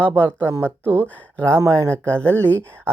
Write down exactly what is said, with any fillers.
ಮಹಾಭಾರತ ಮತ್ತು ರಾಮಾಯಣ ಕಾಲದಲ್ಲಿ